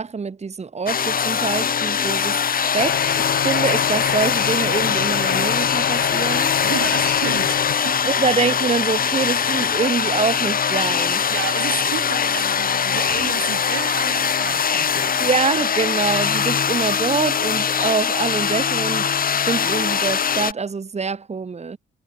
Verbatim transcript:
Sache mit diesen Orte zum Beispiel, so das Beste finde ich, dass solche Dinge irgendwie in Amerika passieren. Ja, das stimmt. Und da denkt man dann so: „Okay, das kann irgendwie auch nicht sein.“ Ja, das ist zu einladend. Die Aliens sind so einladend. Ja, genau, die sind immer dort und auch alle Entdeckungen sind irgendwie dort statt, also sehr komisch.